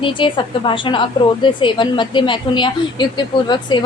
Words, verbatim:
नीचे सप्तभाषण, अक्रोध सेवन, मद्य, मैथुन या युक्तिपूर्वक सेवन